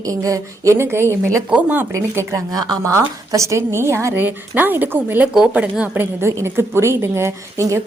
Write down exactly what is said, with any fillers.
எங்க என்னங்க என் மேலே கோமா அப்படின்னு கேட்குறாங்க. ஆமாம், ஃபஸ்ட்டு நீ யார், நான் இதுக்கு உன் மேலே கோப்படணும் அப்படிங்கிறது எனக்கு புரியுதுங்க. நீங்கள்